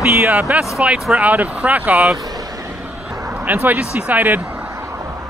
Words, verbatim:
The uh, best flights were out of Krakow, and so I just decided